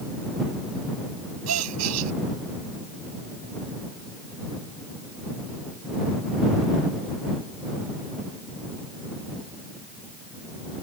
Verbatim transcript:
(no speech)